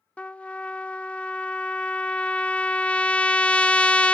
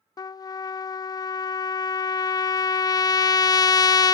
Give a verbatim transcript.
(no speech)